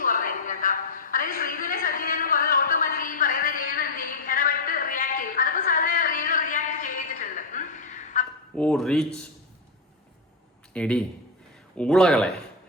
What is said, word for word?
പറഞ്ഞായിരിക്കും കേട്ടോ. അതായത് ശ്രീധുവിനെ സജീവെന്ന് പറഞ്ഞാൽ ഓട്ടോമാറ്റിക്കലി ഈ പറയുന്ന രേണു എന്ത് ചെയ്യും, ഇടപെട്ട് റിയാക്ട് ചെയ്യും. അതിപ്പോ സാധാരണ രേണു റിയാക്ട് ചെയ്തിട്ടുണ്ട്. ഓ റീച്ച് എടി ഊളകളെ